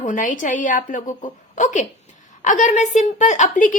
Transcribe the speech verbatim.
होना ही चाहिए आप लोगों को। ओके, अगर मैं सिंपल एप्लीकेशन